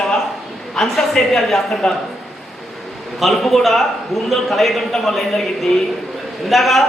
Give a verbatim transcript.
అంతర్సేద్యాలు చేస్తుంటారు. కలుపు కూడా భూమిలో కలయితుండటం వల్ల ఏం జరిగింది, ఇందాక